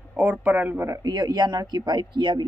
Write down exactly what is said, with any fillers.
और परल या नल की पाइप किया भी